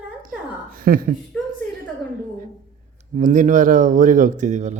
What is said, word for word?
ಇಷ್ಟೊಂದು ಸೀರೆ ತಗೊಂಡು ಮುಂದಿನ ವಾರ ಊರಿಗೆ ಹೋಗ್ತಿದೀವಲ್ಲ.